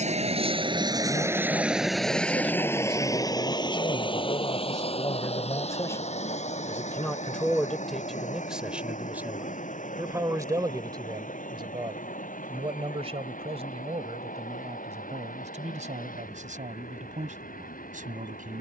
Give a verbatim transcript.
as it cannot control or dictate to the next session of the assembly. Their power is delegated to them as a body, and what number shall be present in order that they may act as a board is to be decided by the society that appoints them. Synod